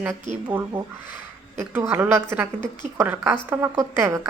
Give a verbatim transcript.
না কি বলবো, একটু ভালো লাগছে না, কিন্তু কি করার, কাজ তো আমার করতে হবে।